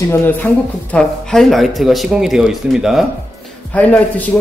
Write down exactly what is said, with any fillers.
보시면은 삼국국탑 하이라이트가 시공이 되어 있습니다. 하이라이트 시공